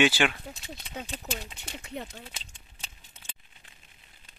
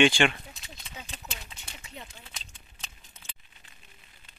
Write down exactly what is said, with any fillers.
Вечер. Да что это такое? Что-то кляпает.